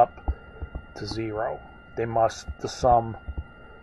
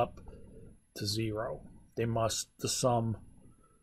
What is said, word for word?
up to zero. They must, the sum